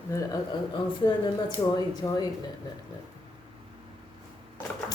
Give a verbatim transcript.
En, en, en feu de metteorit, ja, ik net, net, net.